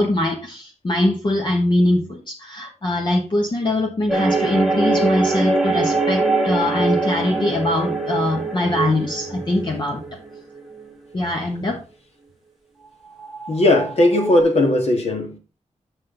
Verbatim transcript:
mi- mindful and meaningful. Uh, like personal development has to increase myself to respect uh, and clarity about uh, my values. I think about yeah, end up. Yeah, thank you for the conversation.